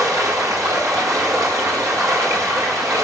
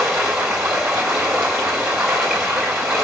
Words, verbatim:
(no speech)